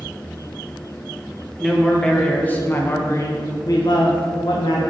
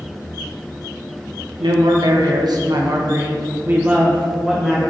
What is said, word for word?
No more barriers, my Marguerite. We love what matters.